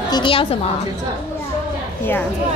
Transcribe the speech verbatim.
弟弟要什么？呀。